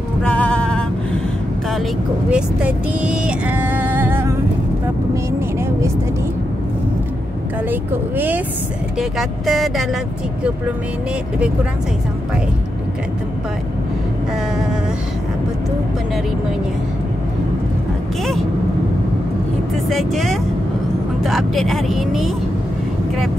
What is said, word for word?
Kurang. Kalau ikut waste tadi um, berapa minit eh waste tadi? Kalau ikut waste dia kata dalam tiga puluh minit lebih kurang saya sampai dekat tempat uh, apa tu penerimanya. Okey. Itu saja untuk update hari ini. Grab